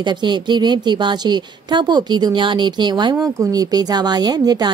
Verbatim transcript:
The Pidwin Pibachi, Tapo Pidumiani, Wine won't Guni Pizava, Yamita.